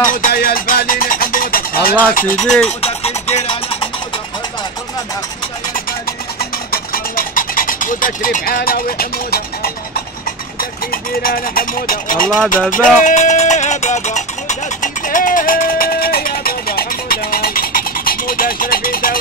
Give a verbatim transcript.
حموده يا البالين حموده الله سيدي حموده شريف علاوي حموده حموده كبير انا حموده الله بابا يا بابا حموده يا بابا حموده حموده شريف